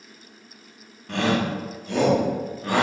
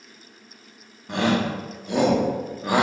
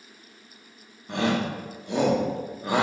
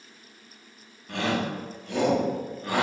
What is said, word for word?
(no speech)